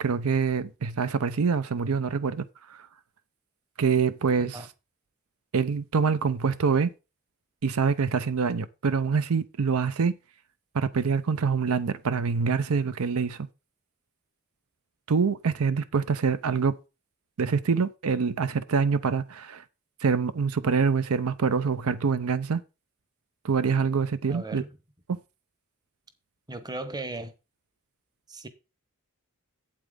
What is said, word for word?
creo que está desaparecida o se murió, no recuerdo, que Ah, pues él toma el compuesto B y sabe que le está haciendo daño, pero aún así lo hace para pelear contra Homelander, para vengarse de lo que él le hizo. ¿Tú estarías dispuesto a hacer algo de ese estilo? El hacerte daño para ser m- un superhéroe, ser más poderoso, buscar tu venganza. ¿Tú harías algo de ese a estilo? ver, De- oh, yo creo que sí,